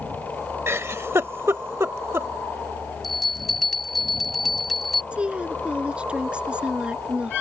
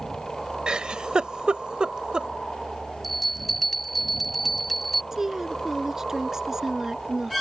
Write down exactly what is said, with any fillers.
Tea had a college drinks to sound like nothing.